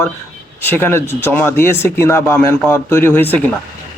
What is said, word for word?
সেখানে জমা দিয়েছে কিনা বা ম্যান পাওয়ার তৈরি হয়েছে কিনা